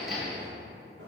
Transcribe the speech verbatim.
(no speech)